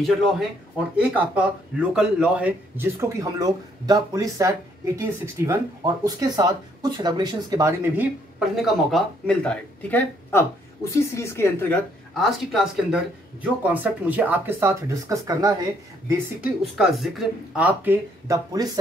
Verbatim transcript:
Major law है और एक आपका लोकल लॉ है जिसको कि हम लोग द पुलिस एक्ट अठारह सौ इकसठ और उसके साथ कुछ रेगुलेशंस के बारे में भी पढ़ने का मौका मिलता है। ठीक है, अब उसी सीरीज के अंतर्गत आज की क्लास के अंदर जो कॉन्सेप्ट मुझे आपके साथ डिस्कस करना है, बेसिकली उसका जिक्र आपके द पुलिस